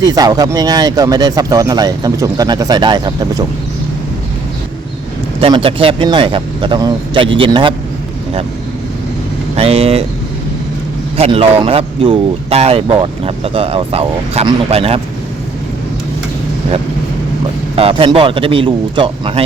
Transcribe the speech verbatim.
สี่เสาครับง่ายๆก็ไม่ได้ซับซ้อนอะไรท่านผู้ชมก็น่าจะใส่ได้ครับท่านผู้ชมแต่มันจะแคบนิดหน่อยครับก็ต้องใจเย็นๆนะครับนะครับให้แผ่นรองนะครับอยู่ใต้บอร์ดนะครับแล้วก็เอาเสาค้ำลงไปนะครับนะครับแผ่นบอร์ดก็จะมีรูเจาะมาให้